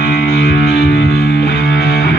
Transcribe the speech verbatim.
(no speech)